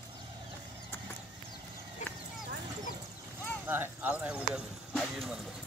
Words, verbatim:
नाही आज नाही उद्या अजून म्हणलं